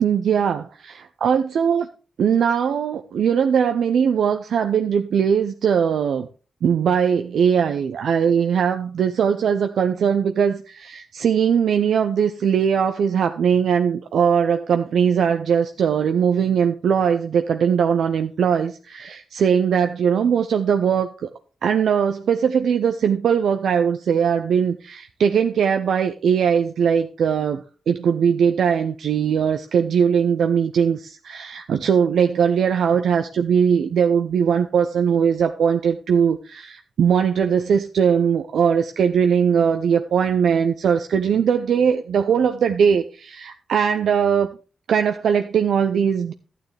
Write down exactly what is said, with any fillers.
Yeah. Also, now, you know, there are many works have been replaced uh, by A I. I I have this also as a concern because seeing many of this layoff is happening and or uh, companies are just uh, removing employees, they're cutting down on employees, saying that, you know, most of the work and uh, specifically the simple work, I would say, are being taken care by A Is like uh, it could be data entry or scheduling the meetings. So like earlier how it has to be, there would be one person who is appointed to monitor the system or scheduling uh, the appointments or scheduling the day, the whole of the day, and uh, kind of collecting all these